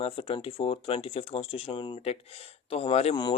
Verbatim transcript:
फिर twenty fourth twenty fifth constitutional amendment act. तो हमारे